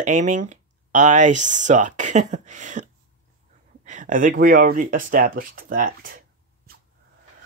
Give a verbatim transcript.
Aiming, I suck. I think we already established that.